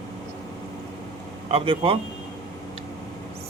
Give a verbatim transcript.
अब देखो